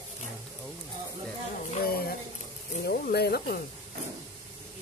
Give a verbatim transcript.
Ấu đẹp. Mê, mê mắt.